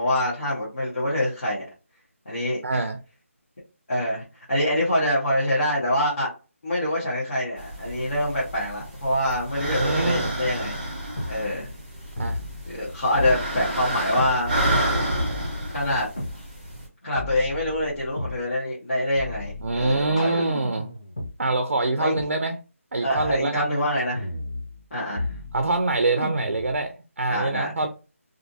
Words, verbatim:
ราะว่าถ้าหมดไม่รู้ว่าเธอคือใครอ่ะอันนี้อ่าเอออันนี้อันนี้พอจะพอจะใช้ได้แต่ว่าไม่รู้ว่าฉันคือใครเนี่ยอันนี้เริ่มแปลกๆละเพราะว่าไม่รู้จะรู้ได้ได้ยังไงเอออ่ะเขาอาจจะแปลความหมายว่าขนาดขนาดตัวเองไม่รู้เลยจะรู้ของเธอได้ได้ได้ยังไงอืมอ่าเราขออีกท่อนหนึ่งได้ไหมอีกท่อนหนึ่งแล้วกันท่อนหนึ่งว่าไงนะอ่าอ่าเอาท่อนไหนเลยท่อนไหนเลยก็ได้อ่านี่นะท่อน